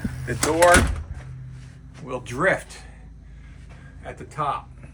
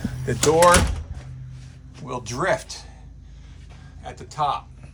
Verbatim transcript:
the door will drift at the top.